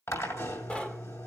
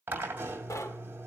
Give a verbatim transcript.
(no speech)